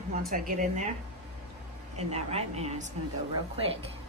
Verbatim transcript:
once I get in there. Isn't that right, man? It's gonna go real quick.